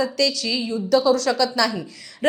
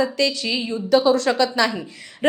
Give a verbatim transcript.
सत्तेची युद्ध करू शकत नाही।